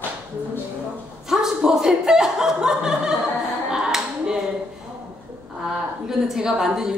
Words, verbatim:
삼십 퍼센트요? 아, 네. 아, 이거는 제가 만든